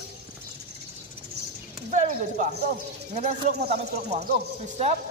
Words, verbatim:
Very good. Pa. Go. Ganda ng stroke mo. Tamang stroke mo. Go. Three step.